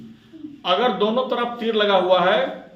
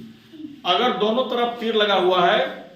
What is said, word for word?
अगर दोनों तरफ तीर लगा हुआ है